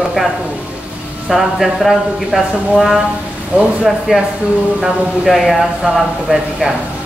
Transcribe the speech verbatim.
wabarakatuh. Salam sejahtera untuk kita semua. Om Swastiastu, Namo Buddhaya, salam kebajikan.